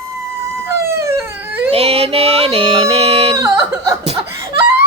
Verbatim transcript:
Nenen, nenen.